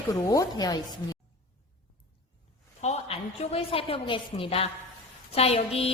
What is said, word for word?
으로 되어 있습니다. 더 안쪽을 살펴보겠습니다. 자, 여기